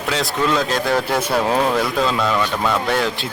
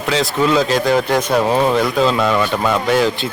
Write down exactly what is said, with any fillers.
ఇప్పుడే స్కూల్లోకి అయితే వచ్చేసాము, వెళ్తూ ఉన్నాం అనమాట. మా అబ్బాయి వచ్చి